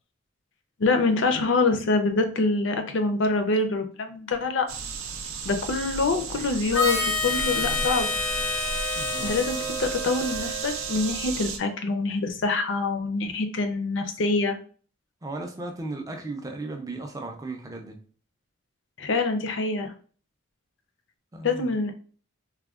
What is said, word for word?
لا ما ينفعش خالص، بالذات الاكل من بره برجر والكلام ده، لا. ده كله كله زيوت وكله، لا صعب. انت لازم تبدأ تطور من نفسك من ناحية الاكل ومن ناحية الصحة ومن ناحية النفسية. هو انا سمعت ان الاكل تقريبا بيأثر على كل الحاجات دي. فعلا دي حقيقة. لازم آه،